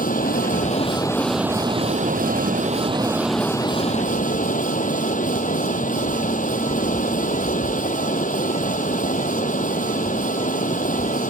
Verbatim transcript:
(no speech)